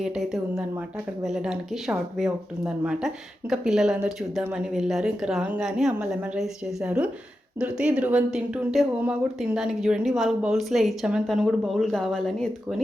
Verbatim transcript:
Gate అయితే ఉందన్నమాట. అక్కడికి వెళ్ళడానికి షార్ట్ వే ఒకటి ఉందన్నమాట. ఇంకా పిల్లలందరూ చూద్దామని వెళ్ళారు. ఇంకా రాగానే అమ్మ లెమన్ రైస్ చేశారు. ధృతి ధ్రువం తింటుంటే హోమా కూడా తినడానికి చూడండి వాళ్ళకి బౌల్స్లో ఇచ్చామని తను కూడా బౌల్ కావాలని ఎత్తుకొని